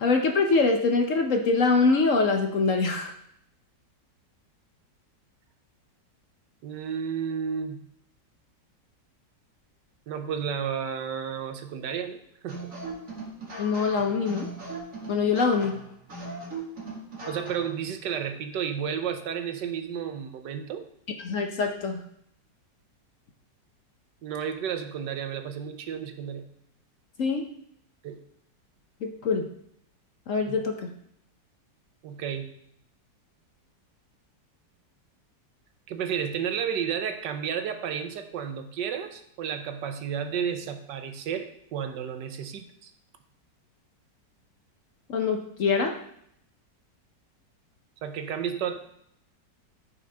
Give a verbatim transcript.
A ver, ¿qué prefieres? ¿Tener que repetir la uni o la secundaria? Mm, no, pues la secundaria. No, la uni, ¿no? Bueno, yo la uni. O sea, pero dices que la repito y vuelvo a estar en ese mismo momento. Ajá, exacto. No, yo creo que la secundaria, me la pasé muy chido en mi secundaria. Sí, Sí. qué cool. A ver, te toca. Ok. ¿Qué prefieres? ¿Tener la habilidad de cambiar de apariencia cuando quieras o la capacidad de desaparecer cuando lo necesitas? Cuando quiera. O sea, que cambies toda,